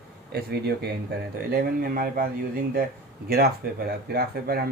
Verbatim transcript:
इस वीडियो के एंड करें। तो इलेवन में हमारे पास यूजिंग द ग्राफ पेपर, अब ग्राफ पेपर हम